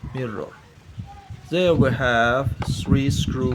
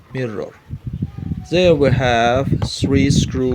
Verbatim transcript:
mirror. There we have three screws